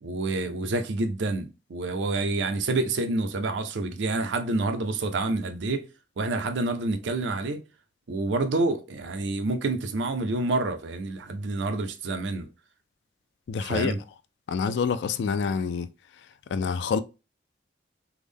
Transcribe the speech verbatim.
و- وذكي جدا و- ويعني سابق سنه وسابق عصره بكتير. يعني لحد النهارده بص هو اتعمل من قد ايه، واحنا لحد النهارده بنتكلم عليه. وبرضه يعني ممكن تسمعه مليون مره، فاهمني، لحد النهارده مش هتزهق منه. دي فاهم. حقيقة. انا عايز اقول لك اصلا، يعني يعني انا خل...